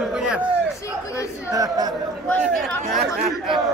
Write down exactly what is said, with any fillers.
Conhece? Sim, conheço.